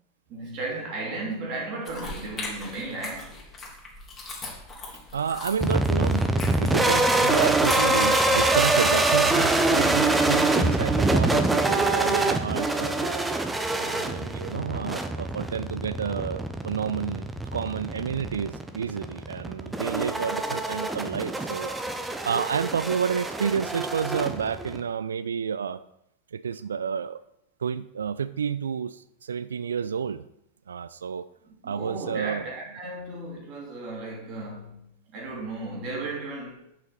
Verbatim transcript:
They tried in islands, but I never thought they would be in the mainland. Uh, I mean, don't you know? For them to get a common common amenities easily and easily for sustainable life. Uh, I'm talking about an experience which was uh, back in uh, maybe uh, it is uh, twenty, uh, fifteen to seventeen years old. Uh, so I was Oh, uh, that that time too. It was uh, like uh, I don't know. There weren't even.